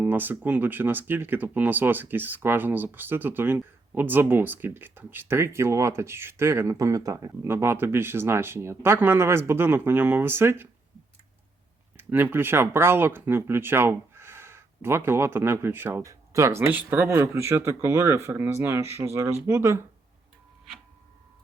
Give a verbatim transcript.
на секунду чи на скільки, тобто насос якийсь в скважину запустити, то він от забув скільки там, чи три кіловати, чи чотири, не пам'ятаю. Набагато більші значення. Так в мене весь будинок на ньому висить. Не включав пралок, не включав два кіловати, не включав. Так, значить, пробую включити калорифер. Не знаю, що зараз буде.